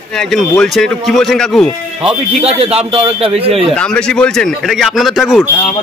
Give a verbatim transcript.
একজন বলছেন, একটু কি বলছেন কাকু? সবই ঠিক আছে, দামটা অনেকটা বেশি হয়ে যায়। দাম বেশি বলছেন, এটা কি আপনাদের ঠাকুর?